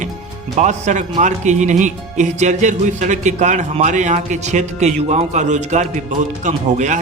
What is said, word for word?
बात सड़क मार्ग की ही नहीं, इस जर्जर हुई सड़क के कारण हमारे यहाँ के क्षेत्र के युवाओं का रोजगार भी बहुत कम हो गया है।